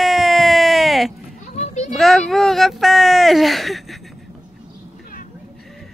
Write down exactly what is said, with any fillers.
Bravo Raphaël.